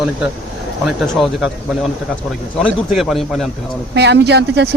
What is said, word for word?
অনেকটা অনেকটা সহজে কাজ মানে অনেকটা কাজ করা গিয়েছে, অনেক দূর থেকে পানি পানি আনতে হয়েছে। আমি জানতে চাচ্ছি